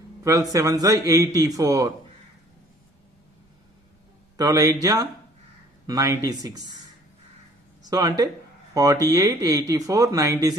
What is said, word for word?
twelve sevens are eighty-four. twelve eights are ninety-six. So ante forty-eight, eighty-four, ninety-six